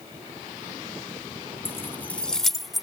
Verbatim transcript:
(no speech)